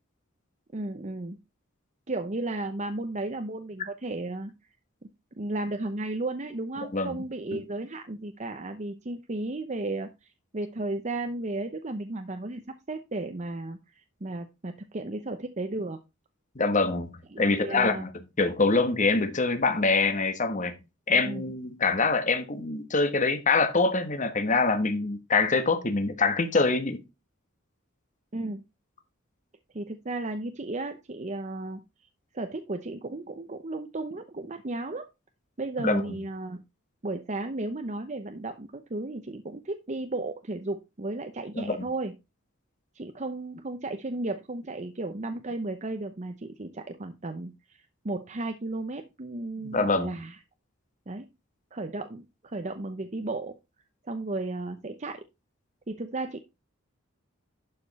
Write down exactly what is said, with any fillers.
Ừ, ừ. Kiểu như là mà môn đấy là môn mình có thể ờ, làm được hàng ngày luôn đấy đúng Dạ không, vâng. không bị giới hạn gì cả vì chi phí về về thời gian về ấy, tức là mình hoàn toàn có thể sắp xếp để mà mà mà thực hiện cái sở thích đấy được. Dạ vâng, tại vì thật ra là Ờ, kiểu cầu lông thì em được chơi với bạn bè này, xong rồi em ừ, cảm giác là em cũng chơi cái đấy khá là tốt đấy, nên là thành ra là mình càng chơi tốt thì mình càng thích chơi ấy chị. ừ. Thì thực ra là như chị á, chị ờ, sở thích của chị cũng cũng cũng lung tung lắm, cũng bát nháo lắm. Bây Dạ giờ vâng. thì ờ, buổi sáng nếu mà nói về vận động các thứ thì chị cũng thích đi bộ thể dục với lại chạy Dạ nhẹ vâng. thôi. Chị không không chạy chuyên nghiệp, không chạy kiểu năm cây mười cây được, mà chị chỉ chạy khoảng tầm một hai km Dạ gọi vâng. là đấy, khởi động khởi động bằng việc đi bộ, xong rồi ờ, sẽ chạy. Thì thực ra chị